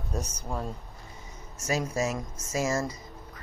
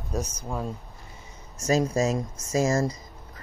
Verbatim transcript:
This one, same thing, sand,